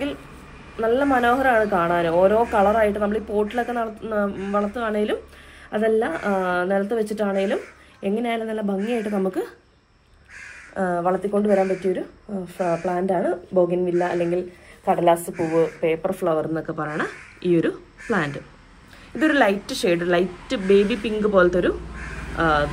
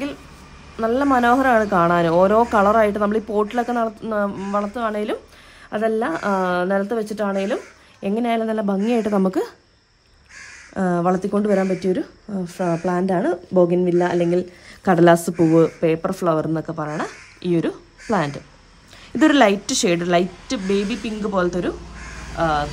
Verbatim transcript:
നല്ല മനോഹരമാണ് കാണാൻ. ഓരോ കളറായിട്ട് നമ്മൾ ഈ പോട്ടിലൊക്കെ വളർത്തുകയാണേലും അതല്ല നിലത്ത് വെച്ചിട്ടാണേലും എങ്ങനെയായാലും നല്ല ഭംഗിയായിട്ട് നമുക്ക് വളർത്തിക്കൊണ്ട് വരാൻ പറ്റിയൊരു പ്ലാന്റാണ് ബോഗൻവില്ല അല്ലെങ്കിൽ കടലാസ് പൂവ്, പേപ്പർ ഫ്ലവർ എന്നൊക്കെ പറയണ ഈ ഒരു പ്ലാന്റ്. ഇതൊരു light shade, light baby pink പോലത്തെ ഒരു